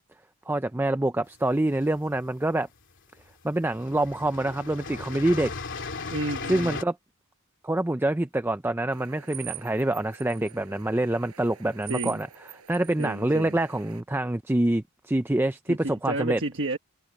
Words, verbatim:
พ่อจากแม่ระบวกกับสตอรี่ในเรื่องพวกนั้นมันก็แบบมันเป็นหนังรอมคอมนะครับโรแมนติกคอมเมดี้เด็กซึ่งมันก็โทษถ้าผมจะไม่ผิดแต่ก่อนตอนนั้นนะมันไม่เคยมีหนังไทยที่แบบเอานักแสดงเด็กแบบนั้นมาเล่นแล้วมันตลกแบบนั้นมาก่อนอ่ะน่าจะเป็นหนังเรื่องแรกๆของทาง G จี ที เอช ที่ประสบความสำเร็จ